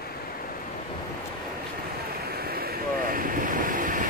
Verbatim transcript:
Wow.